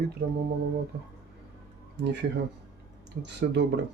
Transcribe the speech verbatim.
Літра маловато. Ніфіга. Тут все добре.